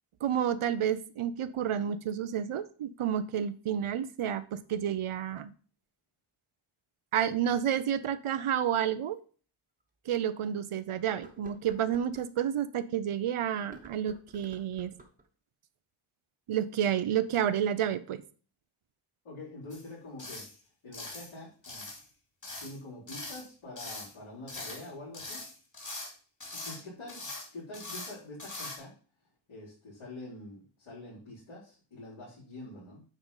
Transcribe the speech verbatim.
como tal vez en que ocurran muchos sucesos, y como que el final sea pues que llegue a, a- no sé si otra caja o algo que lo conduce a esa llave, como que pasen muchas cosas hasta que llegue a, a lo que es, lo que hay, lo que abre la llave, pues. Ok, entonces era como que en la caja ah, tienen como pistas para, para una tarea o algo así. Pues, ¿qué tal? ¿Qué tal? De esta, de esta caja este, salen, salen pistas y las vas siguiendo, ¿no?